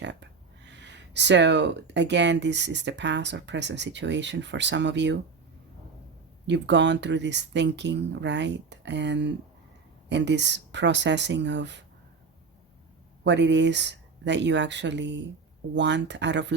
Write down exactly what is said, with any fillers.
relationship. So again, this is the past or present situation for some of you. You've gone through this thinking, right? And and this processing of what it is that you actually want out of